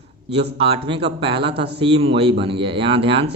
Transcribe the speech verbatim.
जो आठवें का पहला था सेम वही बन गया। यहाँ ध्यान से